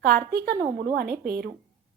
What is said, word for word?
కార్తీక నోములు అనే పేరు.